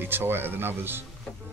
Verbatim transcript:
tighter than others.